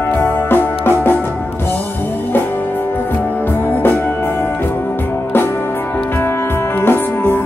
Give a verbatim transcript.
(no speech)